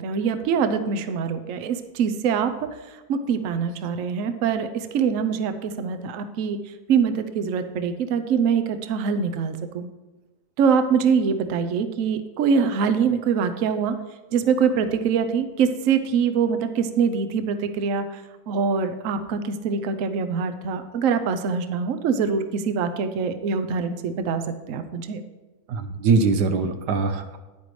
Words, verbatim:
हैं और ये आपकी आदत में शुमार हो गया है। इस चीज़ से आप मुक्ति पाना चाह रहे हैं, पर इसके लिए ना मुझे आपके समाधा आपकी भी मदद की ज़रूरत पड़ेगी ताकि मैं एक अच्छा हल निकाल सकूँ। तो आप मुझे ये बताइए कि कोई हाल ही में कोई वाक़या हुआ जिसमें कोई प्रतिक्रिया थी? किससे थी वो, मतलब किसने दी थी प्रतिक्रिया और आपका किस तरीक़ा का व्यवहार था? अगर आप असहज ना हों तो ज़रूर किसी वाक़या के या उदाहरण से बता सकते हैं आप मुझे। हाँ, जी, जी, ज़रूर। अ